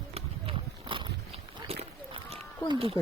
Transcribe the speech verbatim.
কোন দিকে